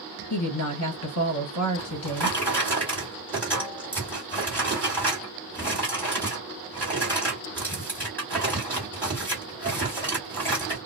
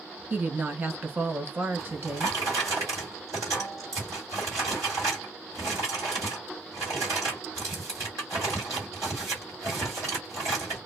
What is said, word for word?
He did not have to follow far today.